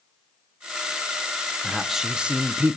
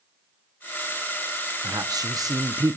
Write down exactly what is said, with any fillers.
Perhaps you've seen people